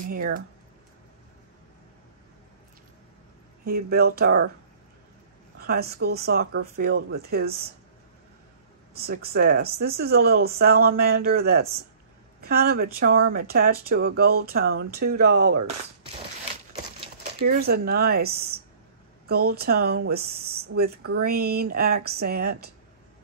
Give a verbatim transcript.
here. He built our high school soccer field with his success. This is a little salamander that's kind of a charm attached to a gold tone, two dollars. Here's a nice gold tone with, with green accent.